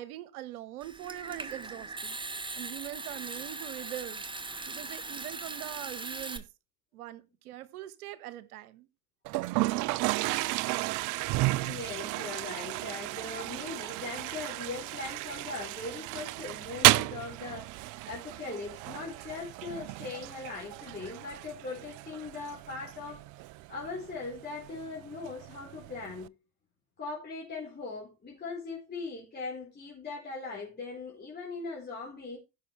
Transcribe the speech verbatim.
Living alone forever is exhausting, and humans are meant to rebuild. You can say, even from the ruins, one careful step at a time. Yes, you are right. And uh, maybe that's the real plan from the very first moment of the apocalypse. Not just uh, staying alive today, but uh, protecting the part of ourselves that uh, knows how to plan, cooperate, and hope. Because if we can keep that alive, then even in a zombie